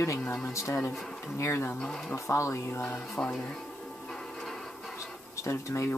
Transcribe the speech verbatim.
shooting them instead of near them. It'll follow you uh, farther instead of to maybe